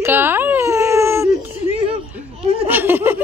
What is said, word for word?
Garrett!